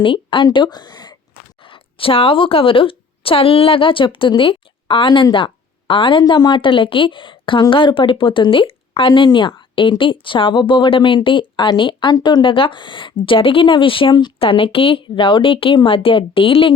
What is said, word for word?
అంటూ చావు కబురు చల్లగా చెప్తుంది ఆనంద. ఆనంద మాటలకి కంగారు పడిపోతుంది అనన్య. ఏంటి చావబోవడం ఏంటి అని అంటుండగా జరిగిన విషయం తనకి రౌడీకి మధ్య డీలింగ్